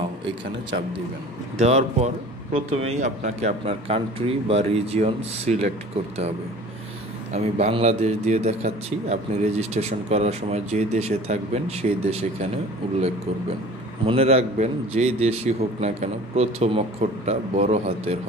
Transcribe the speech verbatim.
এখানে চাপ দিবেন। দেওয়ার পর প্রথমেই আপনাকে আপনার কান্ট্রি বা রিজিয়ন সিলেক্ট করতে হবে। আমি বাংলাদেশ দিয়ে দেখাচ্ছি। আপনি রেজিস্ট্রেশন করার সময় যে দেশে থাকবেন সেই দেশ এখানে উল্লেখ করবেন। মনে রাখবেন যেই দেশই হোক না কেন প্রথম অক্ষরটা বড় হাতের